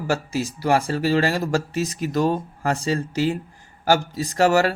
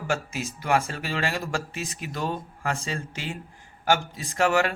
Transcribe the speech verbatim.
बत्तीस, तो हासिल के जोड़ेंगे तो बत्तीस की दो हासिल तीन। अब इसका वर्ग